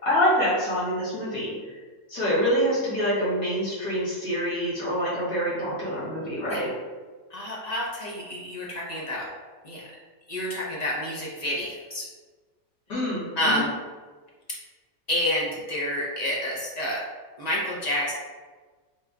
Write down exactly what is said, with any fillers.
I like that song, This Movie. So it really has to be like a mainstream series or like a very popular movie, right? I'll I'll tell you, you you were talking about yeah, you were talking about music videos. Mm, mhm. Um, and there is uh, Michael Jackson.